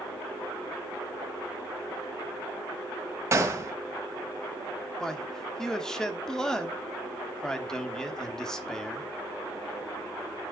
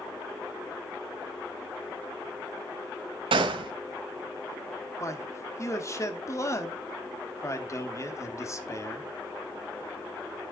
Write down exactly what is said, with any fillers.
Why, you have shed blood!" cried Doña in despair.